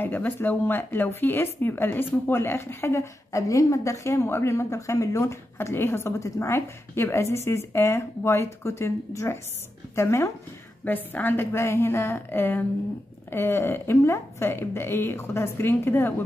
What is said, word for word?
حاجه، بس لو ما لو في اسم يبقى الاسم هو اللي اخر حاجه قبل الماده الخام، وقبل الماده الخام اللون هتلاقيها ظبطت معاك. يبقى this is a white cotton dress. تمام. بس عندك بقى هنا املا، فابدا ايه خدها سكرين كده